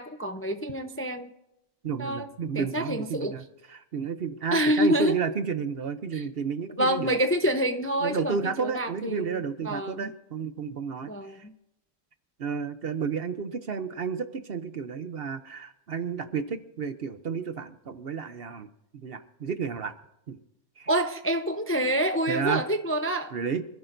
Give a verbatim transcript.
cũng có mấy phim em xem. Nổi bật, Nó đừng cảnh đừng sát nói hình phim sự. là đừng nói phim à cảnh sát hình sự như là phim truyền hình rồi, phim truyền hình thì mình nghĩ cái phim đấy Vâng, mấy được. cái phim truyền hình thôi Đấy, chứ đầu còn tư khá phim tốt chiếu đấy, rạp mấy cái phim đấy thì là đầu tư khá tốt đấy, vâng, không không không nói. vâng, Ờ, cái- bởi vì anh cũng thích xem, anh rất thích xem cái kiểu đấy, và anh đặc biệt thích về kiểu tâm lý tội phạm cộng với lại à, gì nhỉ? Giết người hàng loạt. Ừ. Ôi, em cũng thế. Ui, Thế em rất là á, thích luôn á. really?